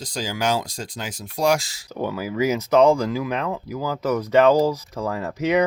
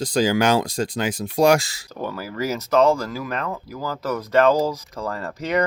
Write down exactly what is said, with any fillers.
just so your mount sits nice and flush. So when we reinstall the new mount, you want those dowels to line up here.